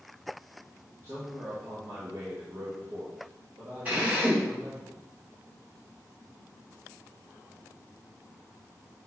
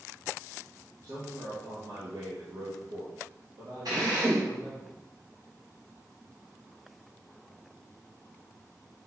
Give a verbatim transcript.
Some are upon my way that rode forth, but I will remember.